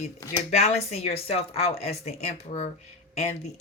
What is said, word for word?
You're balancing yourself out as the Emperor and the